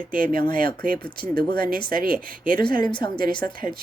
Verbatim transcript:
때에 명하여 그에 붙인 느부갓네살이 예루살렘 성전에서 탈취